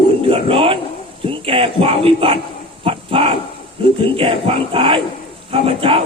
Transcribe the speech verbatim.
ผู้เดือดร้อนถึงแก่ความวิบัติผัดพลาดหรือถึงแก่ความตายข้าพเจ้า